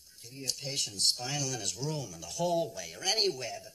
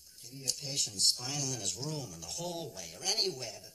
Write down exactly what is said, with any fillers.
Do your patients spinal in his room, in the hallway, or anywhere that